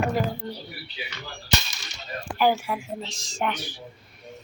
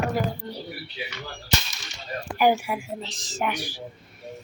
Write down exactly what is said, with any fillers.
Evet arkadaşlar.